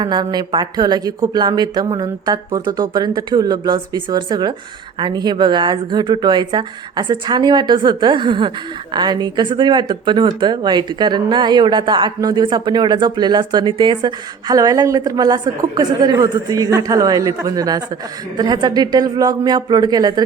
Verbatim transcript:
राहणार नाही, पाठ ठेवला की खूप लांब येतं, म्हणून तात्पुरतं तोपर्यंत ठेवलं ब्लाऊज पीसवर सगळं. आणि हे बघा आज घट उठवायचा असं छानही वाटत होतं आणि कसं तरी वाटत पण होतं वाईट, कारण ना एवढा आता आठ नऊ दिवस आपण एवढा जपलेला असतो आणि ते असं हलवायला लागले तर मला असं खूप कसं तरी होत होतं की घट हलवायलेत म्हणून असं. तर ह्याचा डिटेल व्लॉग मी अपलोड केला तर